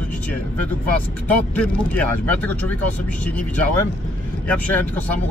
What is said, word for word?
Widzicie, według Was, kto tym mógł jechać? Bo ja tego człowieka osobiście nie widziałem. Ja przejechałem tylko samochód.